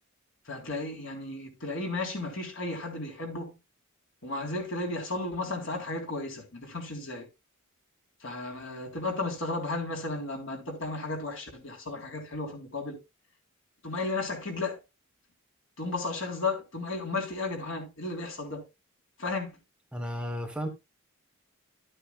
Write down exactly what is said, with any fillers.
فهتلاقي يعني تلاقيه ماشي مفيش اي حد بيحبه، ومع ذلك تلاقيه بيحصل له مثلا ساعات حاجات كويسه ما تفهمش ازاي. فتبقى انت مستغرب، هل مثلا لما انت بتعمل حاجات وحشه بيحصل لك حاجات حلوه في المقابل؟ تقوم قايل لنفسك اكيد لا. تقوم بص على الشخص ده تقوم قايل امال في ايه يا جدعان، ايه اللي بيحصل ده؟ فاهم؟ انا فاهم.